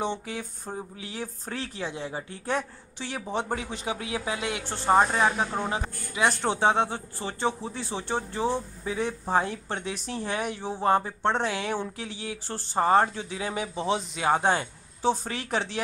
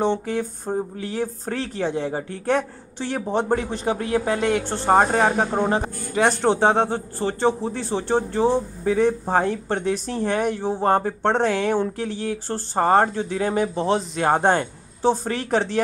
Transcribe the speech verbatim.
लोगों के लिए फ्री किया जाएगा, ठीक है। तो ये बहुत बड़ी खुशखबरी है। पहले एक सौ साठ रियाल का कोरोना का टेस्ट होता था, तो सोचो, खुद ही सोचो, जो मेरे भाई परदेसी हैं जो वहाँ पे पढ़ रहे हैं उनके लिए एक सौ साठ जो दिरहम में बहुत ज़्यादा है, तो फ्री कर दिया।